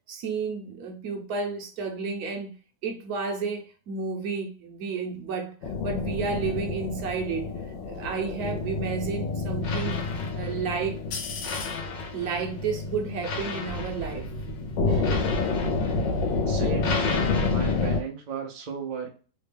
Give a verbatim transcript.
seeing uh, people struggling, and it was a movie, we but but we are living inside it. I have imagined something uh, like like this would happen in our life. Same here. My parents were so worried